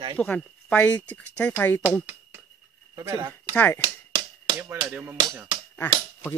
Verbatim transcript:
ทุกคันไฟใช้ไฟตรงใช่ไหมล่ะใช่เก็บไว้แหละเดี๋ยวมันมุดเนี่ยอ่ะโอเค